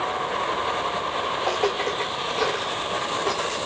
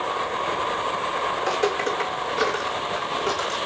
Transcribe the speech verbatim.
(no speech)